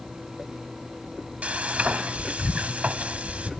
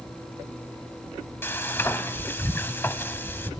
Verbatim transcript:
(no speech)